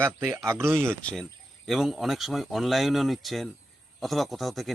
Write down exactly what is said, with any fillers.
টাকাতে আগ্রহী হচ্ছেন এবং অনেক সময় অনলাইনেও নিচ্ছেন অথবা কোথাও থেকে